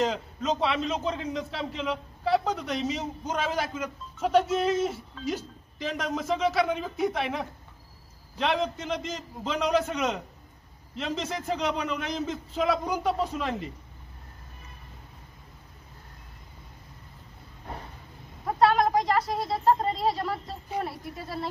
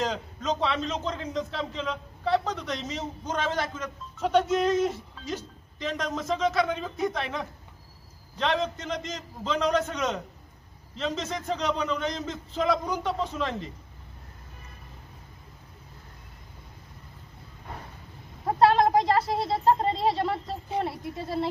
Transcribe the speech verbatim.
लोक आम्ही लोकवर्गणीनंच काम केलं. काय पद्धत आहे? मी पुरावे दाखवलेत. स्वतःची टेंडर सगळं करणारी व्यक्ती हीच आहे ना. ज्या व्यक्तीनं ती बनवलं सगळं, एमबीसीत सगळं बनवलं, एमबी सोलापूरहून तपासून आणली. फक्त आम्हाला पाहिजे असे हे जे तक्रारी ह्याच्या मागचं कोण आहे ती त्याचं नाही.